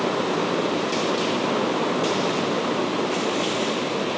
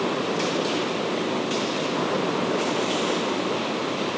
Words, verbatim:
(no speech)